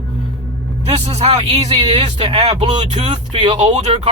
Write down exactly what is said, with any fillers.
This is how easy it is to add Bluetooth to your older car.